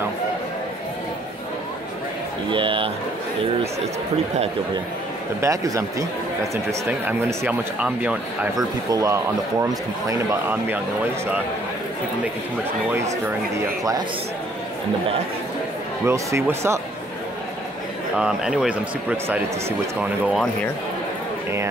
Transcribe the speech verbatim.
Yeah, there's it's pretty packed over here. The back is empty. That's interesting. I'm going to see how much ambient. I've heard people uh, on the forums complain about ambient noise. Uh, people making too much noise during the uh, class in the back. We'll see what's up. Um, anyways, I'm super excited to see what's going to go on here. And